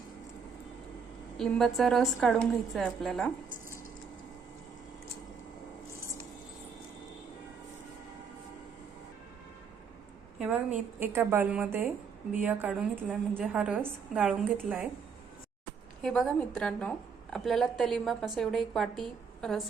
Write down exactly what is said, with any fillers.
लिंबाचा रस काढून घ्यायचा आहे आपल्याला. हे बघ मी एका बाउलमध्ये बिया काढून घेतलाय, म्हणजे हा रस गाळून घेतलाय. हे बघा मित्रांनो, आपल्याला त्या लिंबापासून एवढे एक वाटी रस